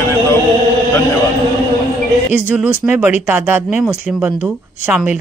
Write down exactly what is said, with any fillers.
धन्यवाद। इस जुलूस में बड़ी तादाद में मुस्लिम बंधु शामिल